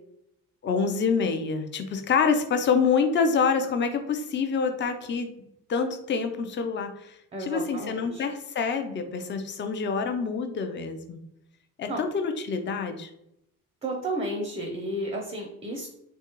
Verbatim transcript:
onze e meia. Tipo, cara, você passou muitas horas, como é que é possível eu estar aqui tanto tempo no celular? Tipo assim, você não Exatamente. percebe, a percepção de hora muda mesmo. É Não. tanta inutilidade. Totalmente. E, assim, isso